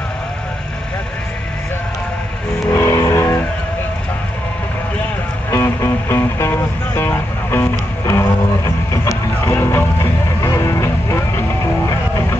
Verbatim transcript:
Yeah.